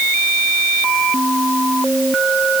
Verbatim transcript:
(no speech)